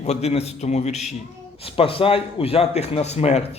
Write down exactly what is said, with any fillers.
в одинадцятому вірші. «Спасай узятих на смерть».